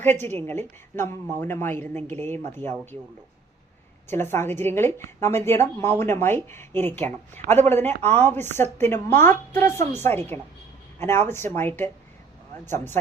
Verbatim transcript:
സാഹചര്യങ്ങളിൽ നാം മൗനമായിരുന്നെങ്കിലേ മതിയാവുകയുള്ളൂ. ചില സാഹചര്യങ്ങളിൽ നാം എന്ത് ചെയ്യണം? മൗനമായി ഇരിക്കണം. അതുപോലെ തന്നെ ആവശ്യത്തിന് മാത്രം സംസാരിക്കണം. അനാവശ്യമായിട്ട് സംസാരിക്കണം